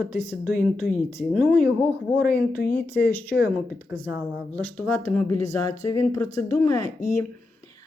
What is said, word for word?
до інтуїції. Ну, його хвора інтуїція, що йому підказала? Влаштувати мобілізацію. Він про це думає і